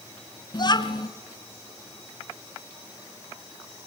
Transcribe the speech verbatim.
Yeah.